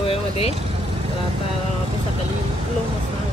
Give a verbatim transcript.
गोव्यामध्ये. तर आता आपण सकाळी उठलो मस्त